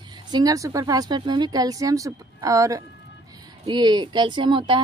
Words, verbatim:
Single super phosphate में भी calcium और ये कैल्शियम होता है।